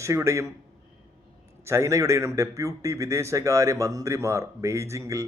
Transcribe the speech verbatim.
റഷ്യയുടെയും ചൈനയുടെയും deputy വിദേശകാര്യ മന്ത്രിമാർ ബെയ്ജിങ്ങിൽ